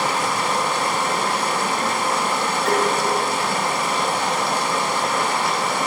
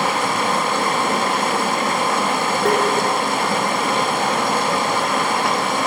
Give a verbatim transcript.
(no speech)